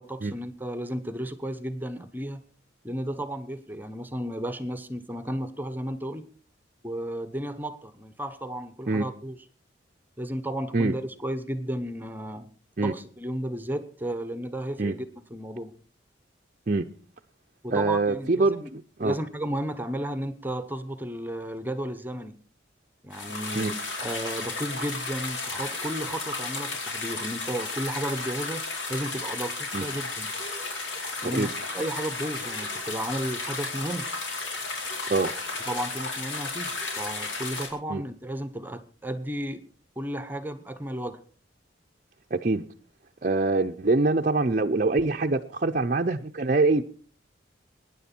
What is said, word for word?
الطقس إن إمم. أنت لازم تدرسه كويس جدًا قبليها، لإن ده طبعًا بيفرق، يعني مثلًا ما يبقاش الناس في مكان مفتوح زي ما أنت قُلت، والدنيا تمطّر، ما ينفعش طبعًا كل حاجة إمم. هتبوظ، لازم طبعًا تكون إمم. دارس كويس جدًا إمم. الطقس في اليوم ده بالذات، لإن ده هيفرق إمم. جدًا في الموضوع. إمم. وطبعًا آآ يعني في برضه لازم لازم آه. حاجة مهمة تعملها إن أنت تضبط ال الجدول الزمني، يعني إمم. آآ دقيق جدًا في خط كل خطوة تعملها في التحضير، إن أنت كل حاجة بتجهّزها لازم تبقى دقيق إمم. فيها جدًا، لإن أكيد. مش أي حاجة تبوظ، يعني أنت بتبقى عامل حدث مهم. آه. وطبعًا في ناس مهمة هتيجي، فكل ده طبعًا إمم. أنت لازم تبقى تأدّي كل حاجة بأكمل وجه. أكيد. آآ لإن أنا طبعًا لو لو أي حاجة اتأخّرت عن ميعادها ممكن ألاقي